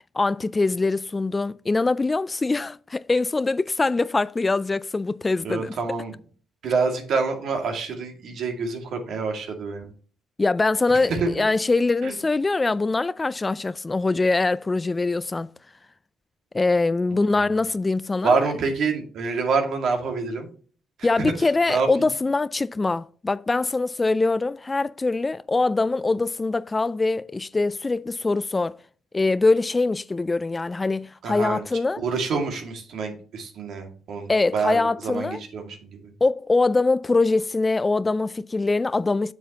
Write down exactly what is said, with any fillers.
Antitezleri sundum. İnanabiliyor musun ya? En son dedik sen ne farklı yazacaksın bu tezde Yo, dedi. tamam. Birazcık da anlatma, aşırı iyice gözüm korkmaya başladı benim. Ya ben sana yani şeylerini söylüyorum ya bunlarla karşılaşacaksın o hocaya eğer proje veriyorsan. Ee, bunlar Hmm. nasıl diyeyim Var sana? mı peki? Öneri var mı? Ne yapabilirim? Ya bir Ne kere yapayım? odasından çıkma. Bak ben sana söylüyorum her türlü o adamın odasında kal ve işte sürekli soru sor. Ee, böyle şeymiş gibi görün yani hani Aha, hayatını uğraşıyormuşum üstüme üstüne. Onun evet bayağı zaman hayatını geçiriyormuşum gibi. o, o adamın projesine, o adamın fikirlerini adamış,